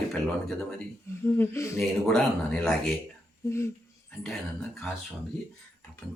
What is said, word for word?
పిల్లవాడిని కదా మరి నేను కూడా అన్నాను ఇలాగే అంటే ఆయన అన్న కాదు స్వామిజీ ప్రపంచ